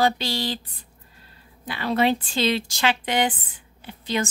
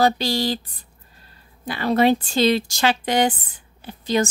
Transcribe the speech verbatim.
beads. Now I'm going to check this. It feels